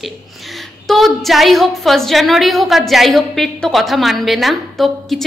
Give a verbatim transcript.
তো যাই হোক ফার্স্ট জানুয়ারি হোক আর যাই হোক পেট তো কথা মানবে না, তো